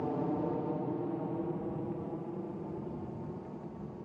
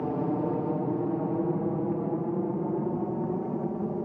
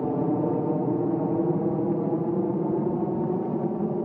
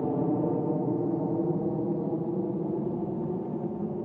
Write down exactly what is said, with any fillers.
(no speech)